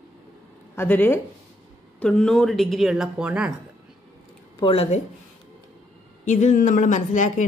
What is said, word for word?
അതൊരു തൊണ്ണൂറ് ഡിഗ്രിയുള്ള കോണാണത്. അപ്പോൾ അത് ഇതിൽ നിന്ന് നമ്മൾ മനസ്സിലാക്കേണ്ട